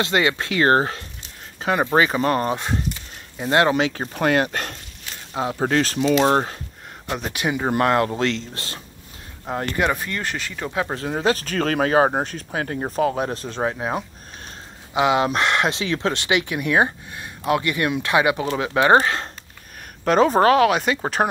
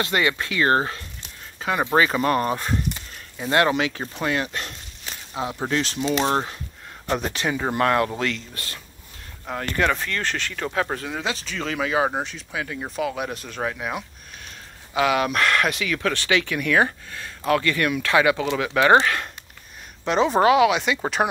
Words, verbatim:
as they appear, kind of break them off, and that'll make your plant uh, produce more of the tender, mild leaves. Uh, you got a few shishito peppers in there. That's Julie, my gardener. She's planting your fall lettuces right now. Um, I see you put a stake in here. I'll get him tied up a little bit better. But overall, I think we're turning